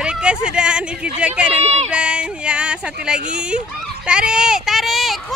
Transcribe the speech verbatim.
Mereka sedang dikerjakan dan yang satu lagi. Tarik, tarik.